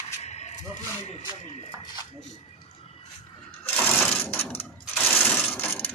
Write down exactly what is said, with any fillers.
లోపల